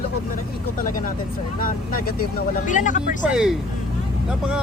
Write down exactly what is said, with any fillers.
Loob na nag-ikot talaga natin, sir, na negative na walang... Pila naka-percent? Napaka